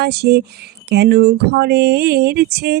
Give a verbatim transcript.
আসে কেন ঘরের ছেলে